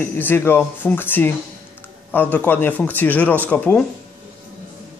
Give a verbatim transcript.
z jego funkcji, a dokładnie funkcji żyroskopu.